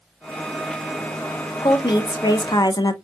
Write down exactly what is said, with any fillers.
Cold meats, raised pies, and a